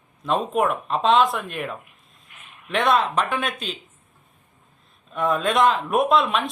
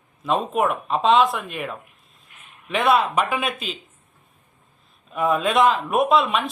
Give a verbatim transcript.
నవ్వుకోవడం, అపహాసం చేయడం, లేదా బట్టనెత్తి లేదా లోపాలు మనిషి